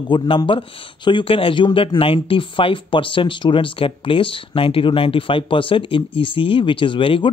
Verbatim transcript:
good number. So you can assume that ninety-five percent students get placed, ninety to ninety-five percent in E C E, which is very good.